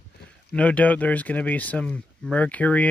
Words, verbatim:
No doubt there's going to be some mercury